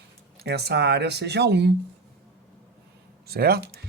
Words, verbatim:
essa área seja um, certo?